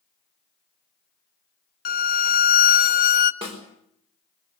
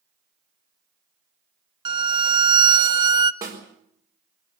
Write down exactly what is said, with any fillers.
(no speech)